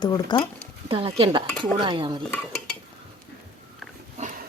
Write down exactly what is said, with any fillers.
ഇത് കൊടുക്കാം. തിളയ്ക്കണ്ട, ചൂടായാൽ മതി.